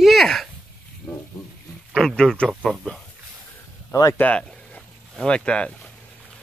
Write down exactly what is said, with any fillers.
Yeah. I like that. I like that.